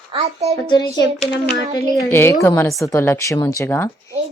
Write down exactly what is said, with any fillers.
అతడు చెప్పిన మాటలు ఏక మనసుతో లక్ష్యముంచగా